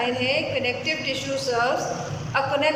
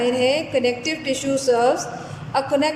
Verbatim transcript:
है connective tissue serves a connective